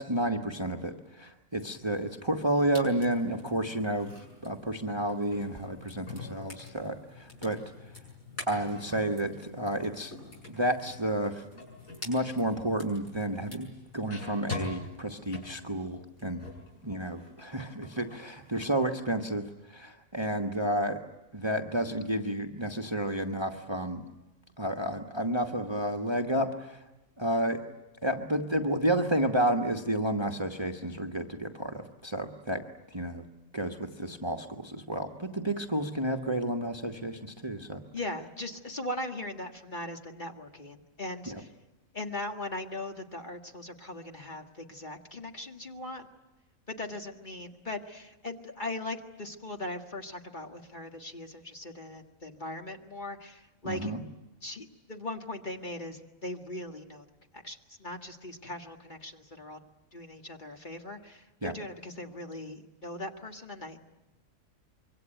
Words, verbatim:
ninety percent of it. It's the it's portfolio, and then of course you know uh, personality and how they present themselves. Uh, but I would say that uh, it's that's the much more important than having, going from a prestige school, and you know if it, they're so expensive, and uh, that doesn't give you necessarily enough um, uh, enough of a leg up. Uh, Yeah, but the, the other thing about them is the alumni associations are good to be a part of. So that, you know, goes with the small schools as well. But the big schools can have great alumni associations too. So yeah, just so what I'm hearing that from that is the networking, and yeah. and that one I know that the art schools are probably going to have the exact connections you want, but that doesn't mean. But it, I like the school that I first talked about with her that she is interested in the environment more. Like mm-hmm. she, the one point they made is they really know their connections, not just these casual connections that are all doing each other a favor. They're yeah. doing it because they really know that person, and they